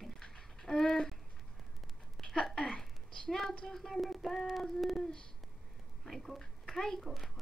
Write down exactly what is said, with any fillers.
Uh, uh, snel terug naar mijn basis. Maar ik wil kijken of